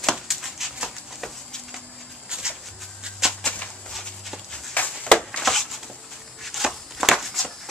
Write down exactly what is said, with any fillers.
(no speech)